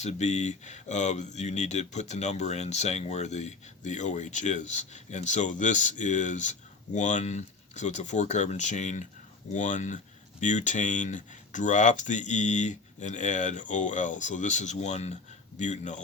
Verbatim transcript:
to be, uh, you need to put the number in saying where the, the O H is. And so this is one, so it's a four carbon chain, one butane, drop the E and add O L. So this is one butanol.